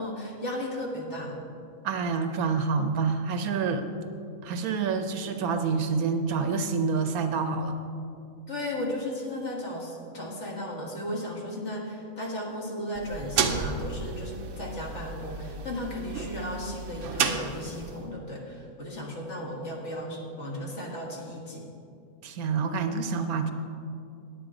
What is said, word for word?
哦，压力特别大。哎呀，转行吧，还是还是就是抓紧时间找一个新的赛道好了。对，我就是现在在找找赛道呢，所以我想说，现在大家公司都在转型啊，都是就是在家办公，那他肯定需要新的一套人力系统，对不对？我就想说，那我要不要往这个赛道挤一挤？天啊，我感觉这个想法